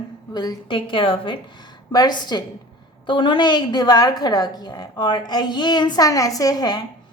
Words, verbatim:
will take care of it, but still तो उन्होंने एक दीवार खड़ा किया है। और ये इंसान ऐसे है